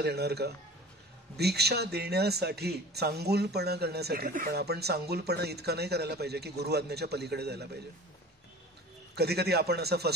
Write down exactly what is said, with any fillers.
देणार का? भिक्षा देण्यासाठी चांगुलपणा करण्यासाठी, पण आपण चांगुलपणा इतका नाही करायला पाहिजे की गुरु आज्ञेच्या पलीकडे जायला पाहिजे. कधी कधी आपण असं